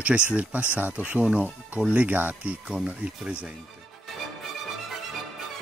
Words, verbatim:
processi del passato sono collegati con il presente.